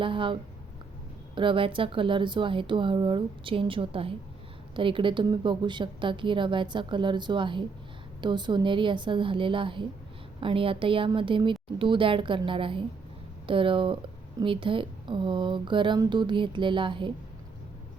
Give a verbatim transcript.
हा रव्याचा कलर जो आहे तो हळूहळू चेंज होत आहे। तर इकडे तुम्ही बघू शकता की रव्याचा कलर जो आहे तो सोनेरी असा झालेला आहे आणि आता यामध्ये मी दूध ॲड करणार आहे। तर मी इथे गरम दूध घेतलेला आहे